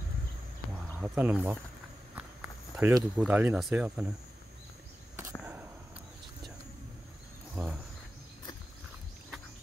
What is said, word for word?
와, 아까는 막 달려들고 난리 났어요. 아까는. 진짜. 와.